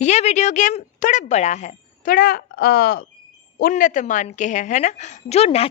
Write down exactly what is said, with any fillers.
ये video game थोड़ा बड़ा है, थोड़ा आ, उन्नत मान के है है ना, जो